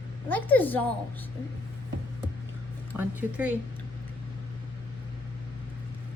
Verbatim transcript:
I like dissolves. One, two, three.